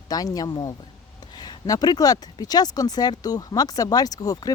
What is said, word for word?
питання мови. Наприклад, під час концерту Макса Барського в Криму